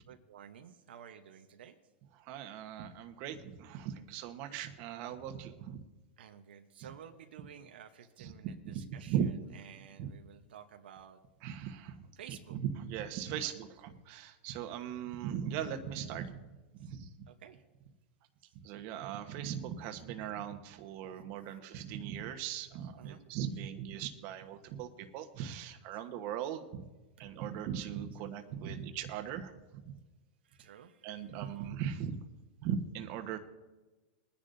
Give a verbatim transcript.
Good morning. How are you doing today? Hi, uh, I'm great. Thank you so much. Uh, how about you? I'm good. So we'll be doing a fifteen minute discussion and we will talk about Facebook. Yes, Facebook. So, um, yeah, let me start. Okay. So, yeah, uh, Facebook has been around for more than fifteen years. Uh, it Mm-hmm. is being used by multiple people around the world in order to connect with each other and, um, in order